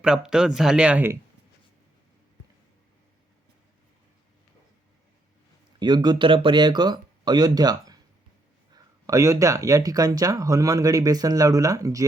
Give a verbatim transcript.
प्राप्त झाले आहे? योग्य उत्तर पर्याय क अयोध्या. अयोध्या या ठिकाणच्या हनुमानगढी बेसन लाडूला जे